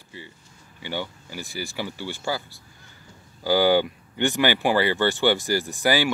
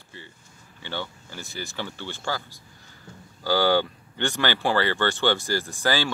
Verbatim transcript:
you know, and it's, it's coming through his prophets. Um, this is the main point right here, verse twelve. It says, the same